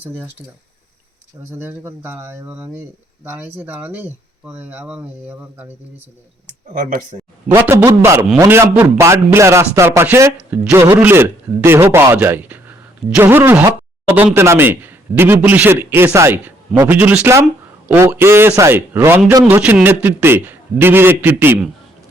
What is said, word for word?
চলে আসতে যাও এবার চলে আসে কত দাঁড়া এবার আমি দাঁড়াইছি দাঁড়ালি পরে আবার আমি আবার গাড়ি দিয়ে চলে আসি আবার বাড়ছে। গত বুধবার মনিরামপুর বাটবিলা রাস্তার পাশে জহুরুলের দেহ পাওয়া যায়। জহুরুল হক তদন্তে নামে ডিবি পুলিশের এসআই মফিজুল ইসলাম ও এএসআই রঞ্জন ঘোষের নেতৃত্বে ডিবির একটি টিম